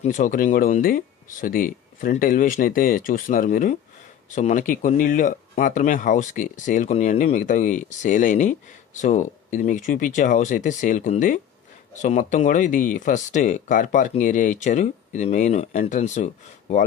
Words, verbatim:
సౌకర్యం కూడా ఉంది. సో ఇది ఫ్రంట్ ఎలివేషన్ అయితే చూస్తున్నారు మీరు. సో మనకి కొన్ని ఇళ్ళు మాత్రమే హౌస్కి సేల్కి ఉన్నాయండి, మిగతావి సేల్ అయినాయి. సో ఇది మీకు చూపించే హౌస్ అయితే సేల్కి ఉంది. సో మొత్తం కూడా ఇది ఫస్ట్ కార్ పార్కింగ్ ఏరియా ఇచ్చారు. ఇది మెయిన్ ఎంట్రన్స్ వాల్